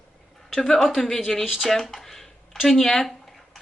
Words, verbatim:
Czy wy o tym wiedzieliście, czy nie?